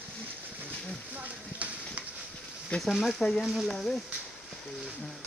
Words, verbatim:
Esa maca ya no la ves. Sí.